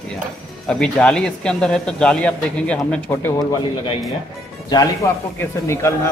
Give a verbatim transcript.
अभी जाली इसके अंदर है, तो जाली आप देखेंगे हमने छोटे होल वाली लगाई है। जाली को आपको कैसे निकालना